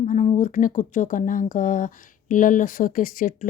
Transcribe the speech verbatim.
మనం ఊరికనే కూర్చోకన్నా ఇంకా ఇళ్ళల్లో షోకేస్ చెట్లు